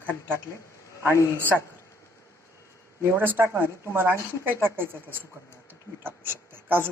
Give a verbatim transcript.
खाली टाकले आणि साखर मी एवढंच टाकणार आहे. तुम्हाला आणखी काही टाकायचं आहे का सुकं तर तुम्ही टाकू शकता. काजू